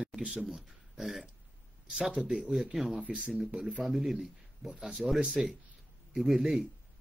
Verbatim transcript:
thank you so much. Uh, Saturday ó yẹ kí àwọn máa fi sinmi pẹ̀lú family ni, but as I always say, irú eléyìí